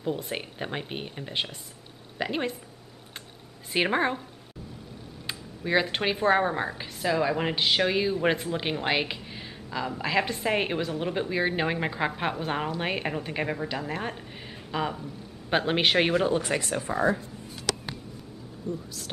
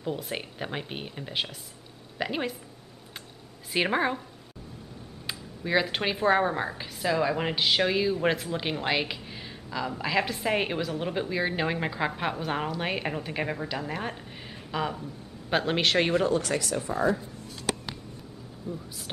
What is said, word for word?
but we'll see. That might be ambitious. But anyways, see you tomorrow. We are at the twenty-four hour mark, so I wanted to show you what it's looking like. Um, I have to say it was a little bit weird knowing my crock pot was on all night. I don't think I've ever done that. Um, but let me show you what it looks like so far. Ooh, stuff.